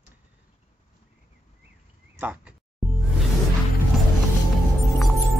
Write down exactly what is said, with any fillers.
Tak.